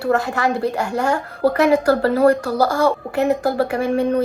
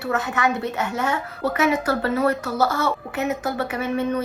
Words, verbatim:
وراحت عند بيت اهلها وكانت طالبه ان هو يطلقها وكانت طالبه كمان منه